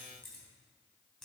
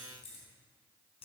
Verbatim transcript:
(no speech)